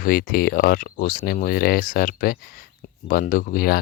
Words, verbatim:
हुई थी और उसने मेरे सर पे बंदूक भिड़ा